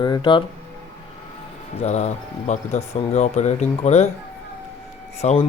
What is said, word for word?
operator যারা বাকিদের সঙ্গে অপারেটিং করে সাউন্ড